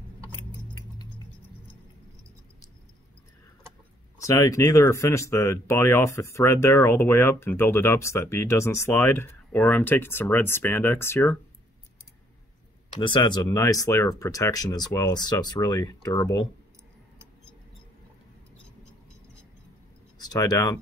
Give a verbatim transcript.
So now you can either finish the body off with thread there all the way up and build it up so that bead doesn't slide, or I'm taking some red spandex here. This adds a nice layer of protection as well. This stuff's really durable. Let's tie down,